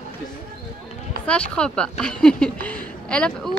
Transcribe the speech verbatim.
Ça, je crois pas. Elle a fait... Ouh,